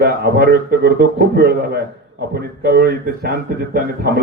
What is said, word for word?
आभार व्यक्त करतो. खूप वेळ झालाय, आपण इतका वेळ इथे शांत चित्ताने थांबलो.